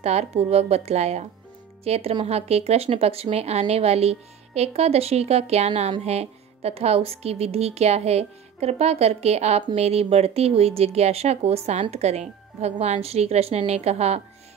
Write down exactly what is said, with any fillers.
विस्तार पूर्वक बतलाया। चैत्र माह के कृष्ण पक्ष में आने वाली एकादशी का क्या नाम है तथा उसकी विधि क्या है, कृपा करके आप मेरी बढ़ती हुई जिज्ञासा को शांत करें। भगवान श्री कृष्ण ने कहा,